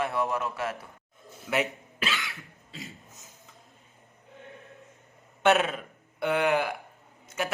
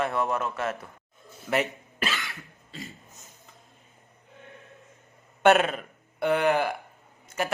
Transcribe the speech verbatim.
wabarakatuh. Baik. per uh,